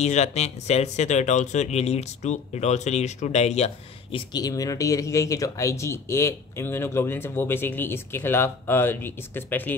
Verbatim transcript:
रहते हैं सेल्स से, तो it also leads to it also leads to diarrhoea. इसकी इम्यूनिटी ये देखी गई कि जो आई जी ए इम्यूनोग्लोबुलिन है वो बेसिकली इसके खिलाफ इसके स्पेशली